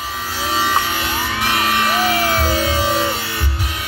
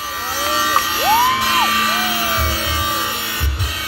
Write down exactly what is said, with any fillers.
(no speech)